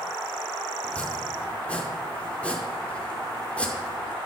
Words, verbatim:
(no speech)